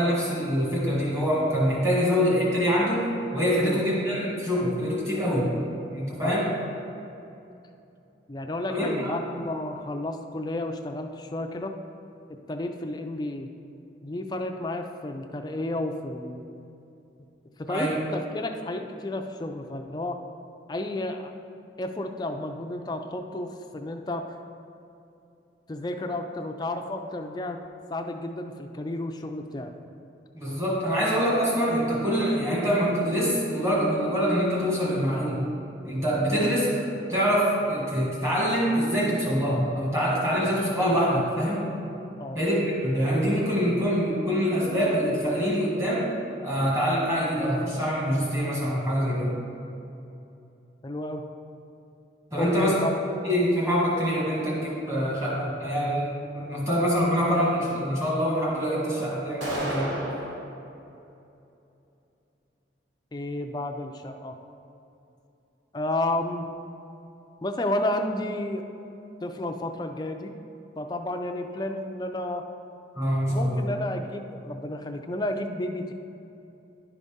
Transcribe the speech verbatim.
نفس الفكره دي، ان هو كان محتاج يزود الحته دي عنده، وهي فادته جدا في شغله، فادته كتير قوي. انت فاهم؟ يعني اقول لك انا ايه؟ بعد ما خلصت كليه واشتغلت شويه كده ابتديت في الام بي اي. دي فرقت معايا في الترقيه وفي ال... في طريقه ايوه تفكيرك في حاجات كتيره في الشغل. فاللي هو اي ايفورت او مجهود انت هتحطه في ان انت تذاكر اكتر وتعرف اكتر دي هتساعدك جدا في الكارير والشغل بتاعك. بالظبط. انا عايز اقول لك اصلا انت كل يعني انت لما بتدرس مجرد مجرد ان انت توصل للمعلومه، انت بتدرس تعرف ت- تتعلم ازاي توصل لها، او تع- تتعلم ازاي توصل لها لوحدك. فاهم؟ هي اه دي الفكرة. يعني دي ممكن يكون يكون من الاسباب اللي تخليني قدام آه، اتعلم حاجه جديده، او اخش اعمل ماجستير مثلا او حاجه زي كده. حلو قوي. طب انت طيب مثلا ايه طموحك تاني غير ان انت تجيب آه، شقه؟ يعني نفترض مثلا ربنا كرمك ان شاء إن شاء الله والحمد لله جبت الشقه، تعمل ايه بعد كده؟ ايه بعد الشقه؟ أم بص هو انا عندي طفله الفتره الجايه دي، فطبعا يعني بلان ان انا اه ما شاء ممكن ان الله. انا اجيب، ربنا يخليك، ان انا اجيب بيبي